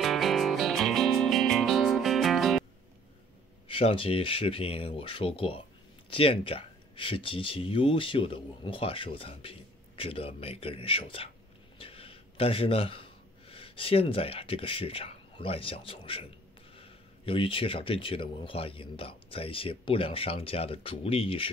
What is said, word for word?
上期视频我说过，建盏是极其优秀的文化收藏品，值得每个人收藏。但是呢，现在啊，这个市场乱象丛生，由于缺少正确的文化引导，在一些不良商家的逐利意识